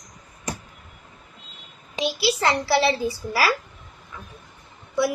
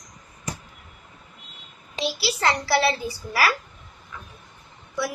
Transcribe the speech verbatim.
నీకి sun colour తీసుకుందాం.